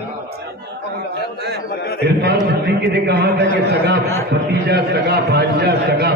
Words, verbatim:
इरफान सिद्दीकी ने कहा था कि सगा भतीजा, सगा भांजा, सगा